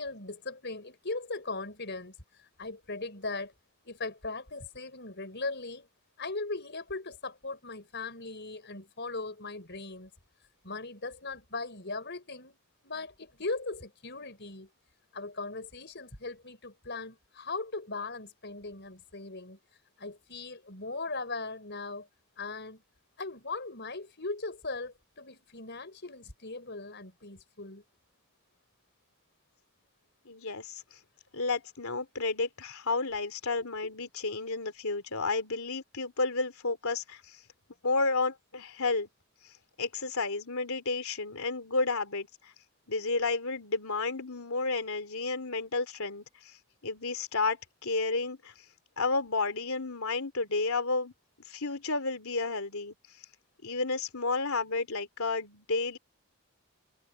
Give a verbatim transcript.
Discipline, it gives the confidence. I predict that if I practice saving regularly, I will be able to support my family and follow my dreams. Money does not buy everything, but it gives the security. Our conversations help me to plan how to balance spending and saving. I feel more aware now, and I want my future self to be financially stable and peaceful. Yes. Let's now predict how lifestyle might be changed in the future. I believe people will focus more on health, exercise, meditation, and good habits. Busy life will demand more energy and mental strength. If we start caring our body and mind today, our future will be a healthy. Even a small habit like a daily